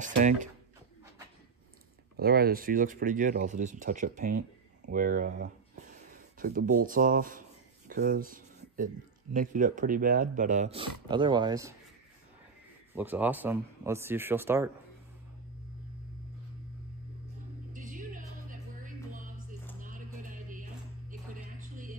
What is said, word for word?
tank. Otherwise, she looks pretty good. Also, do some touch-up paint where uh, took the bolts off because it nicked it up pretty bad. But uh, otherwise, looks awesome. Let's see if she'll start. Did you know that wearing gloves is not a good idea? It could actually